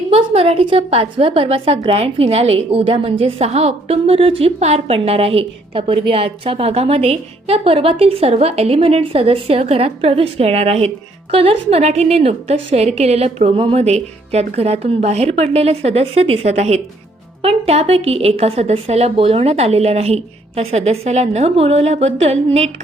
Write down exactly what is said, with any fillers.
Big boss मराठीच्या पाचव्या पर्वाचा ग्रँड फिनाले उद्या म्हणजे सहा ऑक्टोबर रोजी पार पडणार आहे। त्यापूर्वी आजच्या भागामध्ये या पर्वातील सर्व एलिमिनेट सदस्य घरात प्रवेश घेणार आहेत। कलर्स मराठीने नुकतंच शेअर केलेल्या प्रोमोमध्ये त्यात घरातून बाहेर पडलेले सदस्य दिसत आहेत, पण त्यापैकी एका सदस्याला बोलवण्यात आलेलं नाही। त्या सदस्याला न बोलवल्याबद्दल नेट